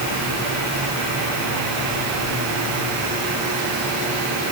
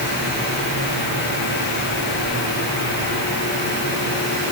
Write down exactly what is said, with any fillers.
(no speech)